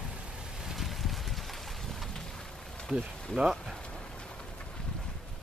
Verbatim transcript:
Là.